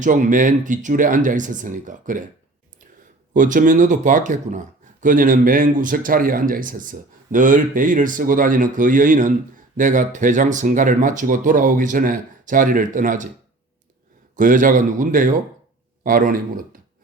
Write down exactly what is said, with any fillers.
쪽 맨 뒷줄에 앉아 있었으니까. 그래. 어쩌면 너도 보았겠구나. 그녀는 맨 구석 자리에 앉아 있었어. 늘 베일을 쓰고 다니는 그 여인은 내가 퇴장 성가를 마치고 돌아오기 전에 자리를 떠나지. 그 여자가 누군데요? 아론이 물었다.